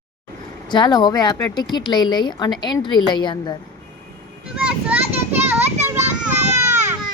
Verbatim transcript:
ચાલો હવે આપણે ટિકિટ લઈ લઈએ અને એન્ટ્રી લઈએ અંદર.